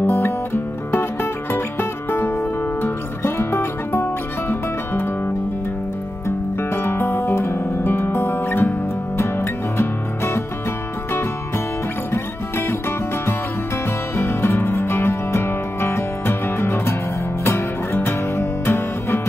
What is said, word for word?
(no speech)